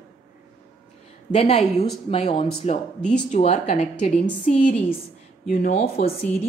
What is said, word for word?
Then I used my Ohm's law. These two are connected in series. You know, for series